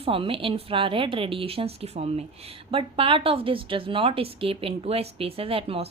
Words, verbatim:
form में, infrared radiations की form में, but part of this does not escape into a space as atmosphere